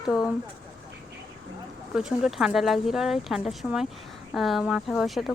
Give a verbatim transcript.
তো প্রচণ্ড ঠান্ডা লাগছিল, আর এই ঠান্ডার সময় মাথা ঘষা তো